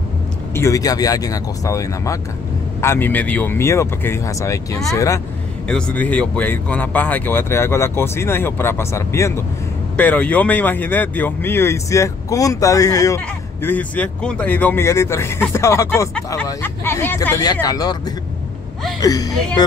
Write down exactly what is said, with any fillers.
Y yo vi que había alguien acostado en la hamaca. A mí me dio miedo porque dije, a saber quién será. Entonces dije yo, voy a ir con la paja que voy a traer algo a la cocina, dije, para pasar viendo. Pero yo me imaginé, Dios mío, y si es Kunta, dije yo. Yo dije, si es Kunta, y Don Miguelito que estaba acostado ahí, que tenía calor. Pero